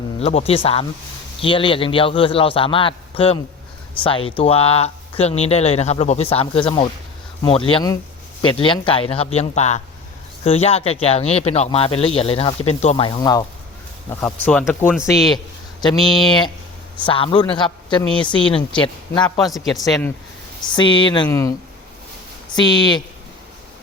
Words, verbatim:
ระบบที่สามเกียร์ละเอียดอย่างเดียวคือเราสามารถเพิ่มใส่ตัวเครื่องนี้ได้เลยนะครับระบบที่สามคือสมดโหมดเลี้ยงเป็ดเลี้ยงไก่นะครับเลี้ยงปลาคือหญ้าแก่ๆอย่างนี้จะเป็นออกมาเป็นละเอียดเลยนะครับจะเป็นตัวใหม่ของเรานะครับส่วนตระกูล C จะมีสามรุ่นนะครับจะมี ซี หนึ่งสิบเจ็ด หน้าป้อนสิบเจ็ดเซน ซี หนึ่ง C